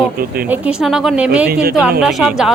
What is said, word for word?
এই কৃষ্ণনগর নেমেই কিন্তু আমরা সব